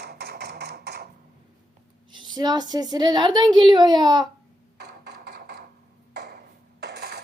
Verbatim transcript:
Şu silah sesleri nereden geliyor ya?